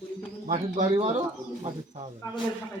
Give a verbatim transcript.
মাটির বাড়ি মারো, মাটির খাওয়া